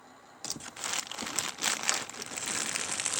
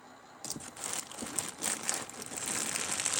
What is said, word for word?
(no speech)